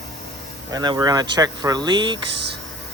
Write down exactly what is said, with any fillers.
And then we're gonna check for leaks.